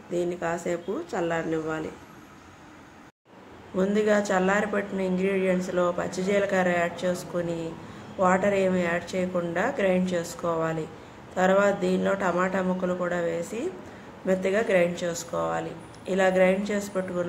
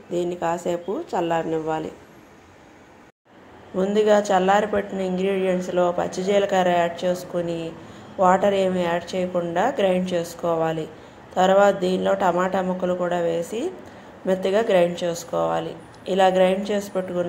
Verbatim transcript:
దీన్ని కాసేపు చల్లారనివ్వాలి. ముందుగా చల్లారి పెట్టిన ఇంగ్రీడియంట్స్లో పచ్చి జీలకర్ర యాడ్ చేసుకొని వాటర్ ఏమి యాడ్ చేయకుండా గ్రైండ్ చేసుకోవాలి. తర్వాత దీనిలో టమాటా ముక్కలు కూడా వేసి మెత్తగా గ్రైండ్ చేసుకోవాలి. ఇలా గ్రైండ్ చేసి పెట్టుకున్న